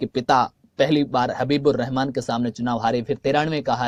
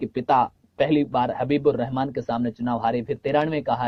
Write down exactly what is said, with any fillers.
कि पिता पहली बार हबीबुर रहमान के सामने चुनाव हारे, फिर तिरानवे का